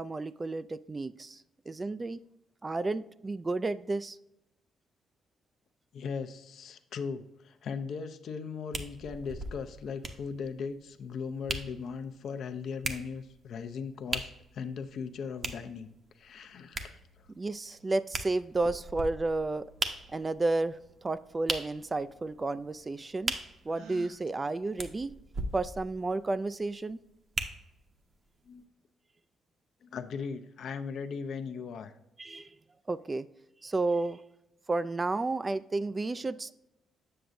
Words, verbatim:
molecular techniques. Isn't we? Aren't we good at this? Yes, true. And there's still more we can discuss, like food addicts, global demand for healthier menus, rising costs, and the future of dining. Yes, let's save those for uh, another thoughtful and insightful conversation. What do you say? Are you ready for some more conversation? Agreed. I am ready when you are. Okay, so for now, I think we should